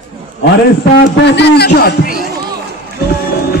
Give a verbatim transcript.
और इसका बेहतरीन शॉट